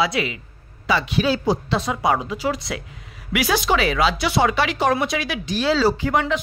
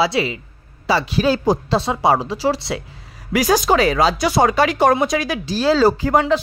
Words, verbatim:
Budget তা ঘিরেই প্রত্যাশার পারদ চড়ছে। বিশেষ করে রাজ্য সরকারি কর্মচারীদের ডিএ, লক্ষ্মী ভাণ্ডার